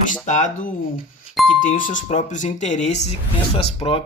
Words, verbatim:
Estado que tem os seus próprios interesses e que tem as suas próprias